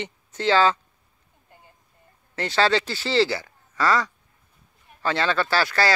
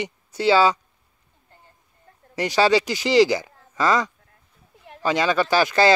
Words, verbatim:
Szia! Nincs rád egy kis jéger? Ha? Anyának a táskáját?